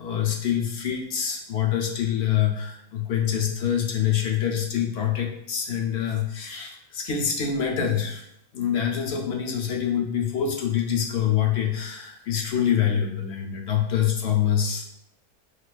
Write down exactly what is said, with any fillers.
uh, still feeds water, still uh, quenches thirst, and a shelter still protects, and uh, skills still matter. In the absence of money, society would be forced to rediscover what i- is truly valuable. And doctors, farmers,